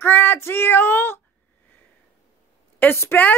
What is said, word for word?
Democrats here, especially